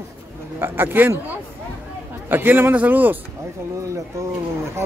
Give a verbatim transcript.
¿A, a quién? ¿A quién le manda saludos? Ay, salúdenle a todos los